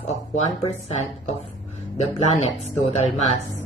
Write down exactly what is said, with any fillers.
of one percent of the planet's total mass.